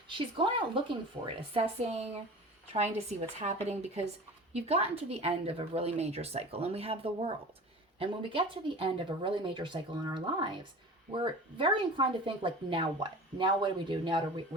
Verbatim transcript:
she's going out looking for it, assessing, trying to see what's happening, because you've gotten to the end of a really major cycle, and we have the World. And when we get to the end of a really major cycle in our lives, we're very inclined to think, like, now what? Now what do we do? Now do we,